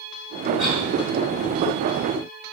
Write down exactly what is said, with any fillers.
(no speech)